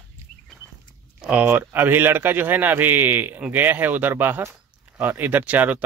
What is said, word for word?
और अभी लड़का जो है ना अभी गया है उधर बाहर, और इधर चारों